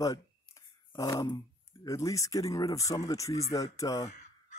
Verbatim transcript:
but um, at least getting rid of some of the trees that uh,